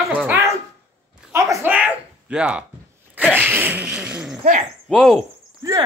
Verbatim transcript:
I'm a clown? I'm a clown? Yeah. Whoa.